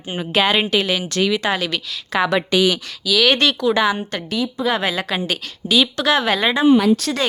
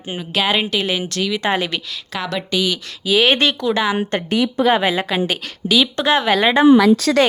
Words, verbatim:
Guarantee లేని జీవితాలు ఇవి. కాబట్టి ఏది కూడా అంత డీప్గా వెళ్ళకండి. డీప్గా వెళ్ళడం మంచిదే,